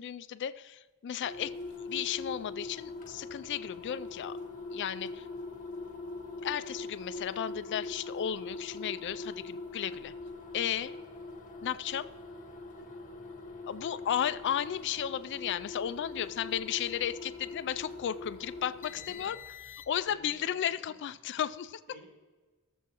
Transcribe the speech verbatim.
düşündüğümüzde de mesela ek bir işim olmadığı için sıkıntıya giriyorum. Diyorum ki ya yani ertesi gün mesela bana dediler ki işte olmuyor, küçülmeye gidiyoruz, hadi güle güle. E ne yapacağım? Bu ani bir şey olabilir yani. Mesela ondan diyorum, sen beni bir şeylere etiketlediğinde ben çok korkuyorum. Girip bakmak istemiyorum. O yüzden bildirimleri kapattım.